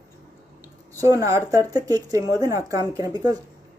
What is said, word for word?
So நான் அடுத்தடுத்த cake செய்யும்போது நான் காமிக்கிறேன். பிகாஸ்